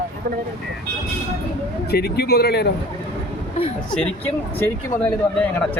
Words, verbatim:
ശരിക്കും മുതലാളിയാരോ? ശരിക്കും ശരിക്കും മുതലാളി എന്ന് പറഞ്ഞാൽ ഞങ്ങളുടെ അച്ഛൻ.